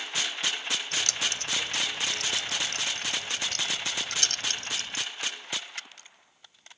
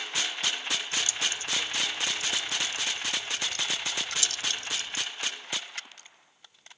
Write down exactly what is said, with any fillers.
(no speech)